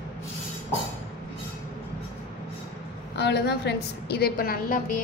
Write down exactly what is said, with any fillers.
அவ்வளவுதான் फ्रेंड्स. இதை இப்ப நல்லா அப்படியே